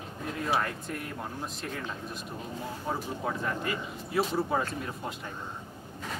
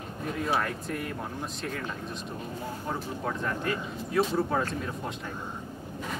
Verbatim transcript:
मेरो यो हाइक चाहिँ भनौँ न सेकेन्ड हाइक जस्तो हो। म अरू ग्रुपबाट जान्थेँ, यो ग्रुपबाट चाहिँ मेरो फर्स्ट हाइक हो।